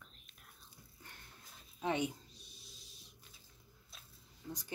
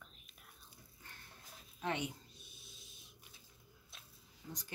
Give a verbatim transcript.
Ahí. Nos